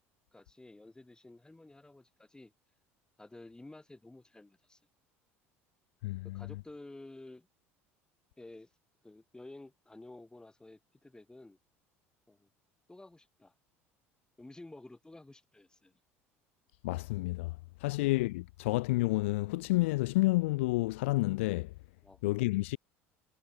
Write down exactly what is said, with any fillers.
까지 연세 드신 할머니, 할아버지까지 다들 입맛에 너무 잘 맞았어요. 그 음, 가족들의 그 여행 다녀오고 나서의 피드백은 어, 또 가고 싶다. 음식 먹으러 또 가고 싶다였어요. 맞습니다. 사실 저 같은 경우는 호치민에서 십 년 정도 살았는데 어, 여기 음식